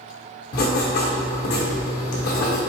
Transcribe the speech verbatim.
(no speech)